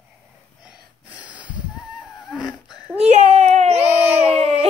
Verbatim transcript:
Yay!